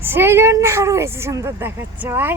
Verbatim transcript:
সেই জন্য আরো বেশি সুন্দর দেখাচ্ছে ভাই।